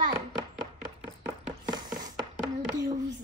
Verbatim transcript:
Meu Deus.